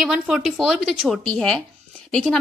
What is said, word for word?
one forty four भी तो छोटी है, लेकिन